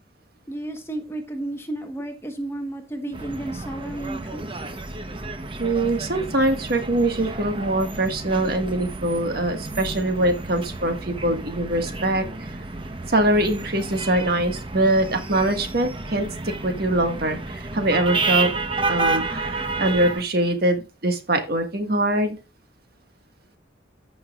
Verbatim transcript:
Do you think recognition at work is more motivating than salary increase? Mm, sometimes recognition feels more personal and meaningful, uh, especially when it comes from people you respect. Salary increases are nice, but acknowledgement can stick with you longer. Have you ever felt um, underappreciated despite working hard?